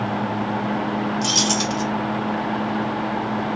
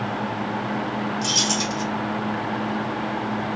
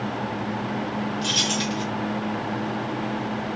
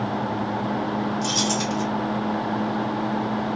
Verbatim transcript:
(no speech)